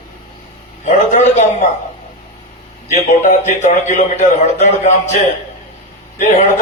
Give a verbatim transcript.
હળદળ ગામમાં જે બોટાદથી ત્રણ કિલોમીટર હળદળ ગામ છે તે હળદળ